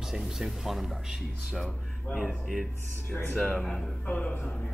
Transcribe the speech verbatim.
Same same quantum dot sheet. So it, it's it's um.